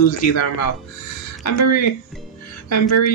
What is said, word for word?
lose teeth in our mouth. I'm very, I'm very